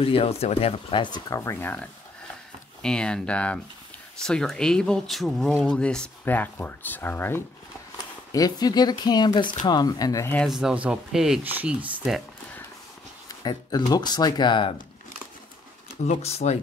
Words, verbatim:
studios that would have a plastic covering on it. And um, so you're able to roll this backwards, all right? If you get a canvas come and it has those opaque sheets that it, it looks like a looks like